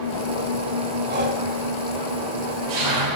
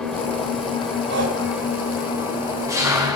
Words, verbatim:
(no speech)